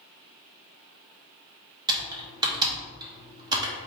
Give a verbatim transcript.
(no speech)